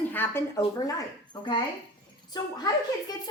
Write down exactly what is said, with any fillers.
happen overnight, okay? So how do kids get so